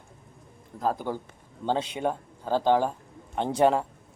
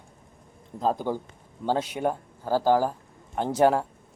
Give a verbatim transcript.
ಧಾತುಗಳು ಮನಶಿಲ, Haratalu, Anjana,